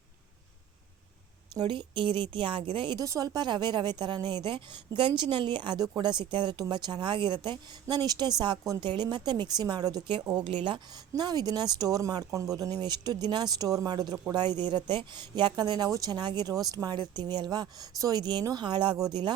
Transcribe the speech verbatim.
ನೋಡಿ ಈ ರೀತಿ ಆಗಿದೆ. ಇದು ಸ್ವಲ್ಪ ರವೆ ರವೆ ಥರನೇ ಇದೆ. ಗಂಜಿನಲ್ಲಿ ಅದು ಕೂಡ ಸಿಗ್ತಾ ಇದ್ರೆ ತುಂಬ ಚೆನ್ನಾಗಿರುತ್ತೆ. ನಾನು ಇಷ್ಟೇ ಸಾಕು ಅಂತೇಳಿ ಮತ್ತೆ ಮಿಕ್ಸಿ ಮಾಡೋದಕ್ಕೆ ಹೋಗಲಿಲ್ಲ. ನಾವು ಇದನ್ನು ಸ್ಟೋರ್ ಮಾಡ್ಕೊಳ್ಬೋದು. ನೀವು ಎಷ್ಟು ದಿನ ಸ್ಟೋರ್ ಮಾಡಿದ್ರೂ ಕೂಡ ಇದು ಇರುತ್ತೆ. ಯಾಕಂದರೆ ನಾವು ಚೆನ್ನಾಗಿ ರೋಸ್ಟ್ ಮಾಡಿರ್ತೀವಿ ಅಲ್ವಾ, ಸೊ ಇದೇನೂ ಹಾಳಾಗೋದಿಲ್ಲ.